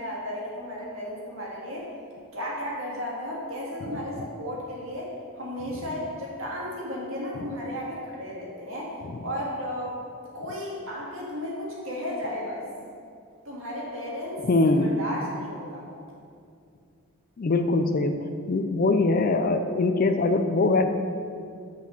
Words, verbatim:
आता है कि तुम्हारे पेरेंट्स तुम्हारे लिए क्या क्या कर जाते हैं और कैसे तुम्हारे सपोर्ट के लिए हमेशा एक चट्टान सी बन के ना तुम्हारे आगे खड़े रहते हैं। और कोई आगे तुम्हें कुछ कह जाए बस तुम्हारे पेरेंट्स बर्दाश्त नहीं होगा। बिल्कुल सही, वही है। इन केस अगर वो